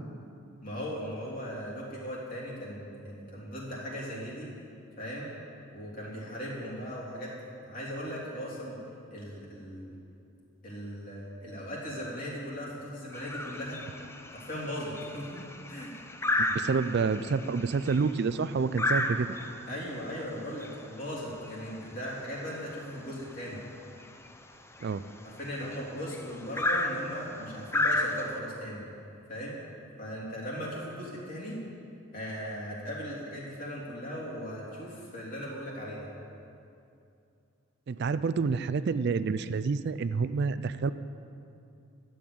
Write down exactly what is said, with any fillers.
ما هو ما هو لوكي هو التاني كان يعني كان ضد حاجة زي دي، فاهم؟ وكان بيحاربهم بقى وحاجات. عايز اقول لك هو اصلا ال ال ال الاوقات الزمنية دي كلها، الخطوط الزمنية دي كلها حرفيا باظت. بسبب بسبب مسلسل لوكي ده، صح؟ هو كان سبب في كده. ايوه ايوه، انا بقول لك باظت يعني. ده حاجات بقى انت هتشوفها في الجزء التاني. اه. عارفين ان هم وصلوا لدرجة ان هم مش عارفين بقى يسيطروا خلاص تاني، فاهم؟ فانت لما تشوف الجزء التاني آه، هتقابل الحاجات دي فعلا كلها، وهتشوف اللي انا بقول لك عليه ده. انت عارف برضو من الحاجات اللي, اللي مش لذيذه ان هم دخلوا